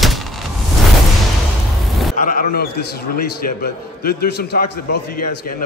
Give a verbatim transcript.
I don't know if this is released yet, but there, there's some talks that both of you guys can end up